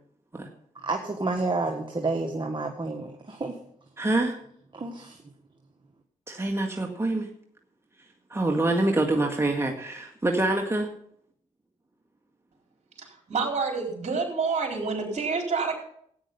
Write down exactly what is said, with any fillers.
What? I took my hair out and today is not my appointment. Huh? Today not your appointment? Oh, Lord, let me go do my friend hair. Madronica? My word is good morning. When the tears try to